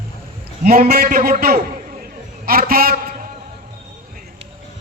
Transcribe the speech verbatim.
मुंबई ते गुड्डू अर्थात